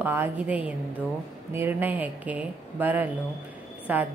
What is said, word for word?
ತಪ್ಪಾಗಿದೆಯೆಂದು ನಿರ್ಣಯಕ್ಕೆ ಬರಲು ಸಾಧ್ಯ